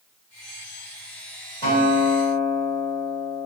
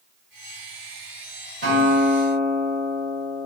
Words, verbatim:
(no speech)